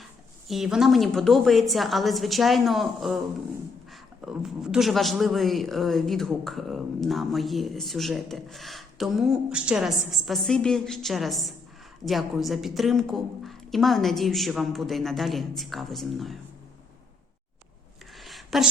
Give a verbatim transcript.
І вона мені подобається, але, звичайно, дуже важливий відгук на мої сюжети. Тому ще раз спасибі, ще раз дякую за підтримку і маю надію, що вам буде і надалі цікаво зі мною.